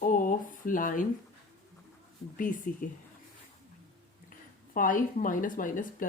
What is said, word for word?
Of line B C के। Five minus minus plus